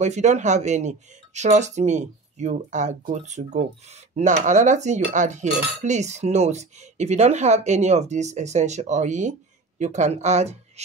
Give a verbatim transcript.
But if you don't have any, trust me, you are good to go. Now, another thing you add here, please note, if you don't have any of this essential oil, you can add